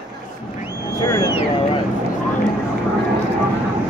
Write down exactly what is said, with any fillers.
Sure, it'll be all right.